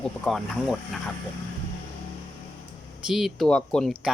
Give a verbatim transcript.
อุปกรณ์ทั้งหมดนะครับผมที่ตัวกลไก